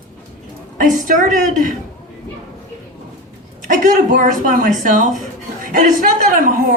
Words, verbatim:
I started, I go to bars by myself, and it's not that I'm a whore.